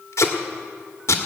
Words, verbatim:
(no speech)